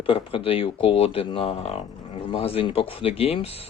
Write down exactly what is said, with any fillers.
Тепер продаю колоди на, в магазині Pokéfood Games.